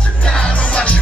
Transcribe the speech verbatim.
(no speech)